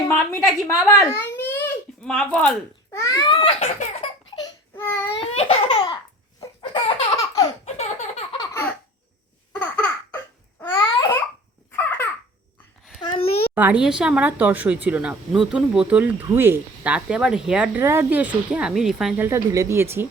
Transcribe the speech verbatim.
মাম্মিটা কি মা বল মা বল বাড়ি এসে আমার আর তর সইছিল না, নতুন বোতল ধুয়ে তাতে আবার হেয়ার ড্রায়ার দিয়ে শুকে আমি রিফাইন তেলটা ঢেলে দিয়েছি।